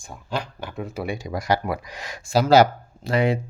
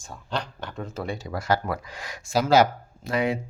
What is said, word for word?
สองนะนะครับตัวเลขถือว่าคัดหมดสำหรับใน